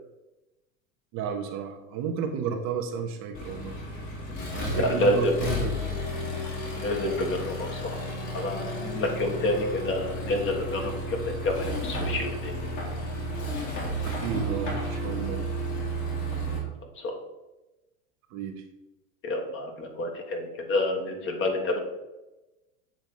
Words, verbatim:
لأ بصراحة، أو ممكن أكون جرّبتها بس أنا مش فاكر والله. لأ أكيد لازم، جرّبتها قبل كده. لازم تجرّبها بصراحة. أنا لكّبتني كده نازل أجرّب الكبدة الجملي بس مش البيتي. أكيد آه، إن شاء الله. خلصانة. حبيبي. يالّا أقابلك وقت تاني كده ننزل بقى نتقابل